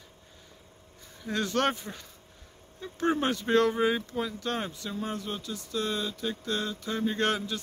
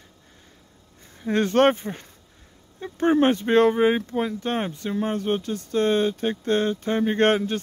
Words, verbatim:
his life it'd pretty much be over at any point in time. So you might as well just uh, take the time you got and just